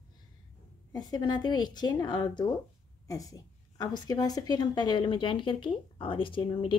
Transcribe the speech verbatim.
ऐसे बनाते हुए एक चेन और दो ऐसे। अब उसके बाद से फिर हम पहले वाले में ज्वाइन करके और इस चेन में मिडिल